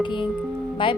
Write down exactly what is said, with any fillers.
Bye.